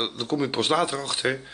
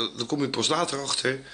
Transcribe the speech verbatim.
Daar kom je pas later achter